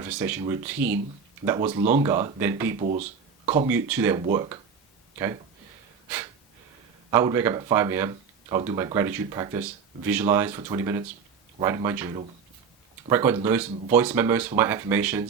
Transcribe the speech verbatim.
manifestation routine that was longer than people's commute to their work. Okay, I would wake up at five a m I would do my gratitude practice, visualize for twenty minutes, write in my journal, record notes, voice memos for my affirmations,